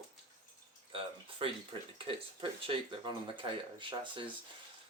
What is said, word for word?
um, three D printed kits. They're pretty cheap, they run on the Kato chassis.